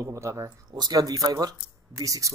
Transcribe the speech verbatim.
को बताता है। उसके बाद वी फाइव और वी सिक्स